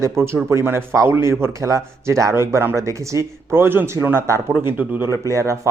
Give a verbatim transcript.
প্রচুর পরিমাণে ফাউল নির্ভর খেলা, যেটা আরও একবার আমরা দেখেছি। প্রয়োজন ছিল না, তারপরেও কিন্তু দু দলের প্লেয়াররা